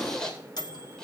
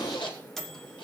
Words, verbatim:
(no speech)